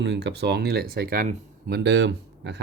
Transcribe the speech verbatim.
หนึ่งกับสองนี่แหละใส่กันเหมือนเดิมนะครับ